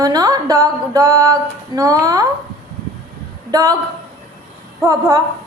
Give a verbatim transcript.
no dog dog no dog. Baba